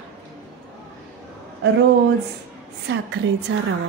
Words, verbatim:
रोज साखरेचा रवा.